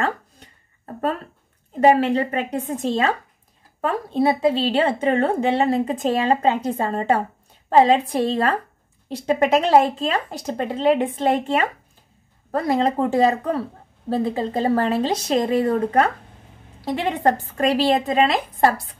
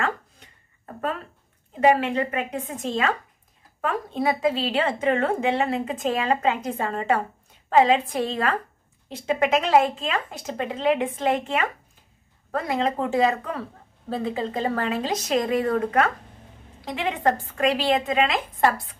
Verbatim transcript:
അപ്പം ഇത് mental practice ചെയ്യാം. അപ്പം ഇന്നത്തെ വീഡിയോ അത്രേ ഉള്ളൂ. ഇതെല്ലാം നിങ്ങൾക്ക് ചെയ്യാനുള്ള പ്രാക്ടീസാണ് കേട്ടോ. അപ്പോൾ എല്ലാവരും ചെയ്യുക. ഇഷ്ടപ്പെട്ടെങ്കിൽ ലൈക്ക് ചെയ്യുക, ഇഷ്ടപ്പെട്ടില്ലേ ഡിസ്ലൈക്ക് ചെയ്യാം. അപ്പം നിങ്ങളെ കൂട്ടുകാർക്കും ബന്ധുക്കൾക്കെല്ലാം വേണമെങ്കിൽ ഷെയർ ചെയ്ത് കൊടുക്കാം. ഇതുവരെ സബ്സ്ക്രൈബ് ചെയ്യാത്തവരാണെ സബ്സ്ക്രൈബ്